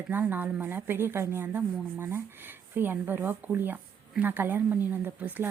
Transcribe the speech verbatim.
நாள் நாலு மலை, பெரிய கழனியாக இருந்தால் மூணு மலை. இப்போ எண்பது ரூபா கூலியாக. நான் கல்யாணம் பண்ணி வந்த புதுசில்